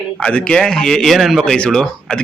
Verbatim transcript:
ಅದಕ್ಕೆ ಏನ್ ಅನ್ಬೇಕು ಐಸುಳು? ಅದಕ್ಕೆ